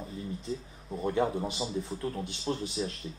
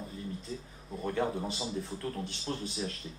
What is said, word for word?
limitée au regard de l'ensemble des photos dont dispose le C H T.